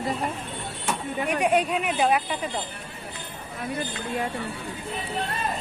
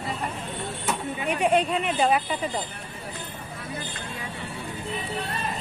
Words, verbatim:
এইখানে দাও, একটাতে দাও।